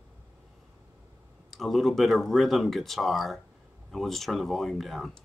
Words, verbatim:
a little bit of rhythm guitar, and we'll just turn the volume down.